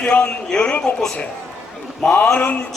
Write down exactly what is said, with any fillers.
이런 여러 곳곳에 많은